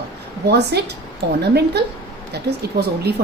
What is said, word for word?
Was it ornamental? That is, it was only for